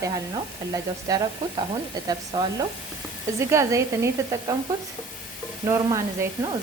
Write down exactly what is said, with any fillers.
ያህል ነው ተላጃ ውስጥ ያደረኩት። አሁን እጠብሰዋለሁ። እዚህ ጋር ዘይት እኔ የተጠቀምኩት ኖርማል ዘይት ነው።